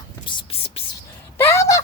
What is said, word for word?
Pis pis pis. Bella,